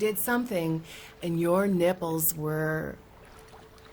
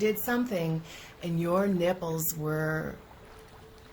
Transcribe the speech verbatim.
did something and your nipples were